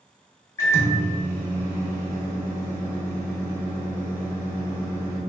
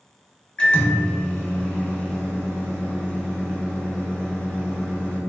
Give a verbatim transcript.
(no speech)